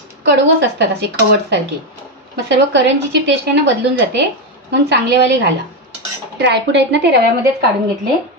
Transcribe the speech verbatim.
कडवच असतात असे खवट सारखे, मग सर्व करंजीची टेस्ट आहे ना बदलून जाते, म्हणून चांगलेवाले घाला. ड्रायफ्रूट आहेत ना ते रव्यामध्येच काढून घेतले.